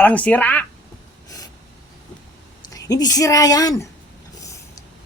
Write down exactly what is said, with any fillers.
Parang sira. Hindi sira yan.